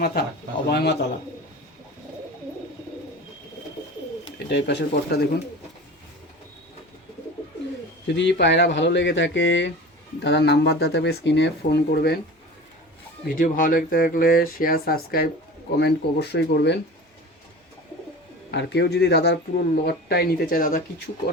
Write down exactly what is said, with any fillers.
মাথা অভয় মাতালা। এটা এই পাশের পটটা দেখুন। যদি পায়রা ভালো লেগে থাকে দাদার নাম্বার দিতে হবে, স্ক্রিনে ফোন করবেন। ভিডিও ভালো লেগে থাকলে শেয়ার, সাবস্ক্রাইব, কমেন্ট অবশ্যই করবেন। আর কেউ যদি দাদার পুরো লটটাই নিতে চায়, দাদা কিছু